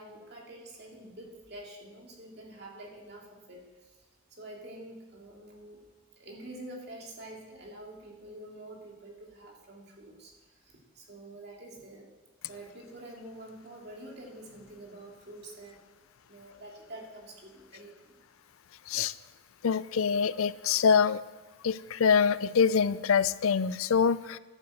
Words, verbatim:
you cut it, it's like in big flesh, you know, so you can have like enough of it. So I think um, increasing the flesh size allow people, you know, more people to have from fruits. So that is there. But before I move on forward, you tell me something about fruits that, you know, that that comes to you. Anything? Okay, it's uh, it uh, it is interesting. So